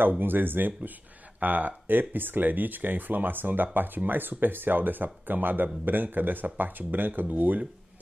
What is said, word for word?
Alguns exemplos: a episclerite, que é a inflamação da parte mais superficial dessa camada branca, dessa parte branca do olho.